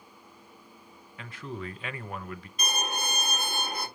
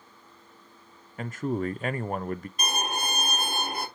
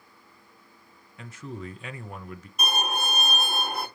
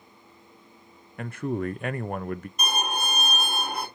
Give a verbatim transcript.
And truly anyone would be